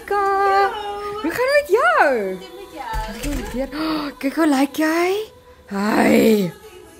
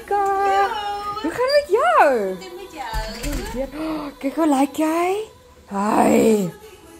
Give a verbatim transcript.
We gaan met jou. Kijk hoe lijkt jij? Hi.